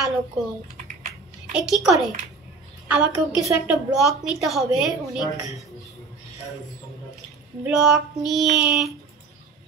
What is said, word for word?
আলোকো এ কি করে আমাকেও কিছু একটা ব্লক নিতে হবে অনেক ব্লক নিয়ে